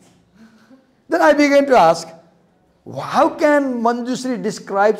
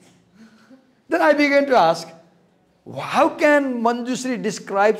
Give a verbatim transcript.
Then I began to ask, how can Manjushri describe